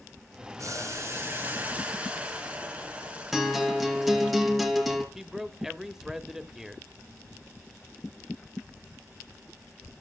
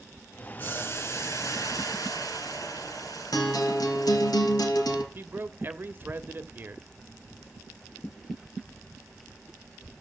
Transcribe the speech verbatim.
He broke every thread that appeared.